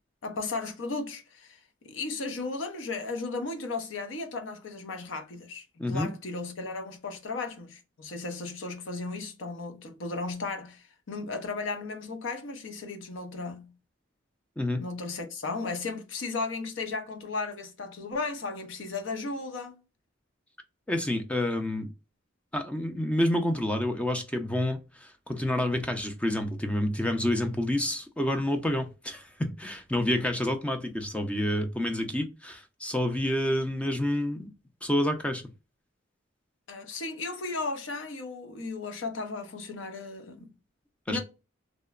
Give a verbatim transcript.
a passar os produtos. Isso ajuda-nos, ajuda muito o nosso dia a dia, torna as coisas mais rápidas. Claro que Uhum. tirou se calhar alguns postos de trabalho, mas não sei se essas pessoas que faziam isso estão noutro- poderão estar no- a trabalhar nos mesmos locais, mas inseridos noutra, Uhum. noutra secção. É sempre preciso alguém que esteja a controlar a ver se está tudo bem, se alguém precisa de ajuda. É assim, hum, ah, mesmo a controlar, eu, eu acho que é bom continuar a haver caixas. Por exemplo, tivemos, tivemos o exemplo disso agora no apagão. Não havia caixas automáticas, só havia, pelo menos aqui, só havia mesmo pessoas à caixa. Ah, sim, eu fui ao Auchan e o, e o Auchan estava a funcionar. ah, Mas